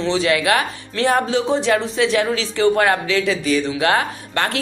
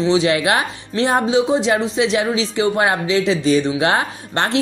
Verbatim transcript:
हो जाएगा मैं आप लोग को जरूर से जरूर इसके ऊपर अपडेट दे दूंगा। बाकी